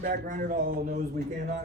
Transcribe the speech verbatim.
Background at all knows we cannot